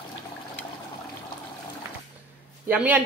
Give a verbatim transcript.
Yummy.